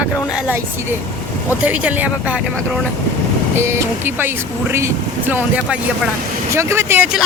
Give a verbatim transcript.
ਕਰਾਉਣ L I ਸੀ ਦੇ ਉੱਥੇ ਵੀ ਚੱਲੇ ਆਪਾਂ ਪੈਸਾ ਜਮ੍ਹਾਂ ਕਰਾਉਣ। ਤੇ ਕਿਉਂਕਿ ਭਾਈ ਸਕੂਟਰੀ ਚਲਾਉਂਦੇ ਆ ਭਾਜੀ ਆਪਣਾ, ਕਿਉਂਕਿ ਮੈਂ ਤੇਜ਼ ਚਲਾ